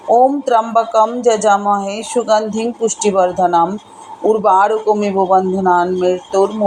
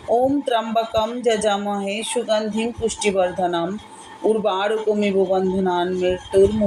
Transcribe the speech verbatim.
ओम त्र्यंबकम जजामहे सुगंधिं पुष्टिवर्धनम उर्वारुकमिव बंधनान् मृत्युर्मुक्षीयमामृतात्।